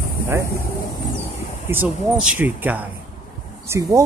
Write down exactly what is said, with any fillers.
right? He's a Wall Street guy. See, Wall